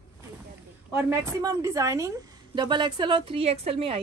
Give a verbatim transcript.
और maximum designing double XL और three XL में आई।